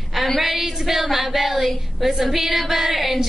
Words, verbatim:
I'm ready to fill my belly with some peanut butter and